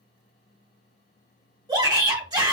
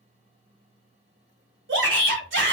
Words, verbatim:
What are you doing?